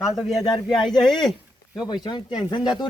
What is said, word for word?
કાલ તો બે હજાર રૂપિયા આવી જાય જો પૈસાની ટેન્શન જતું